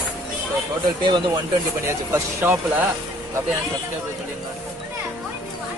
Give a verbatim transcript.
So total பே வந்து one twenty பண்ணியாச்சு first ஷாப்பில். அப்படியே என் சப்ஸ்கிரைபர் சொல்லியிருந்தாங்க.